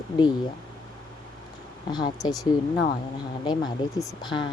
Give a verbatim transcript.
ดีนะคะใจชื้นหน่อยนะคะได้หมายเลขที่สิบห้า